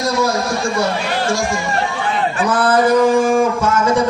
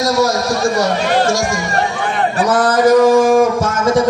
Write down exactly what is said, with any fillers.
আমার পা